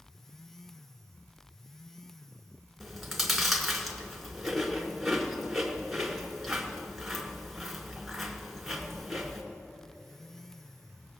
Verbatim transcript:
(no speech)